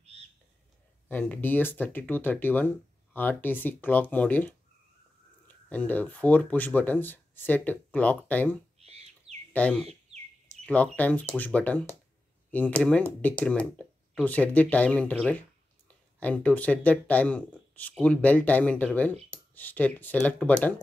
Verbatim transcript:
and D S thirty-two thirty-one R T C clock module, and uh, four push buttons. Set clock time, time clock times push button, increment decrement to set the time interval, and to set the time school bell time interval, set select button.